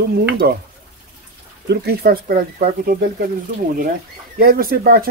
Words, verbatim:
do mundo, ó. Tudo que a gente faz com pedaço de pau com toda a delicadeza do mundo, né? E aí você bate